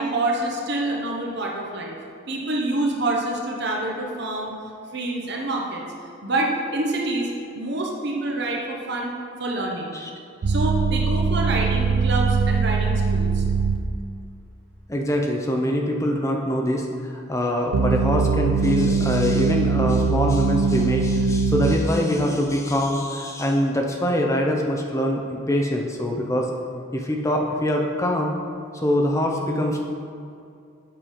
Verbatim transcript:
Horse is still a normal part of life. People use horses to travel to farm, fields, and markets. But in cities, most people ride for fun, for learning. So they go for riding clubs and riding schools. Exactly. So many people do not know this, uh, but a horse can feel uh, even uh, small movements we make. So that is why we have to be calm, and that's why riders must learn patience. So because if we talk, if we are calm, so the horse becomes